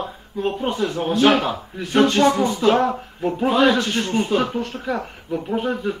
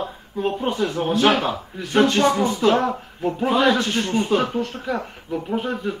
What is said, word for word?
но въпросът е за лъжата. Не, не за честността. Да, въпросът е за честността, точно така. Въпросът е за